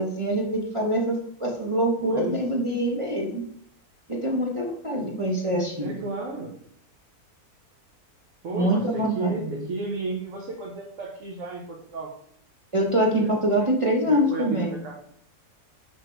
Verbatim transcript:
Assim, a gente tem que fazer essas, essas loucuras mesmo de ir mesmo. Eu tenho muita vontade de conhecer a É China. claro. Pô, Muita mas aqui, vontade. aqui e você quanto tempo tá aqui já em Portugal? Eu estou aqui em Portugal tem três anos Foi vir pra também. cá?